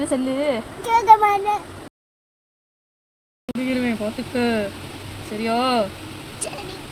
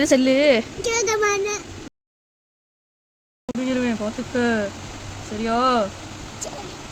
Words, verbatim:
Cell பார்த்துக்க சரியா?